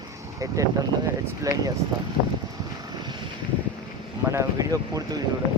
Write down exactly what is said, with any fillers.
అయితే ఎట్లా ఎక్స్ప్లెయిన్ చేస్తా, మన వీడియో పూర్తిగా చూడండి.